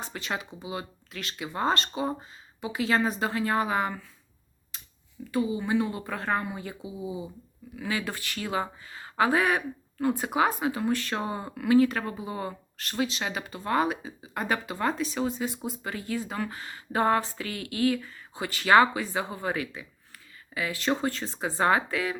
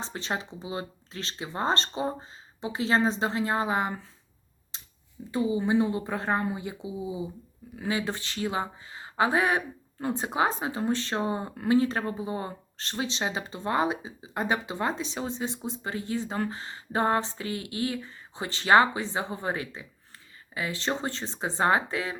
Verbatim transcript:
спочатку було трішки важко, поки я наздоганяла ту минулу програму, яку не довчила. Але ну, це класно, тому що мені треба було швидше адаптували, адаптуватися у зв'язку з переїздом до Австрії і хоч якось заговорити. Що хочу сказати,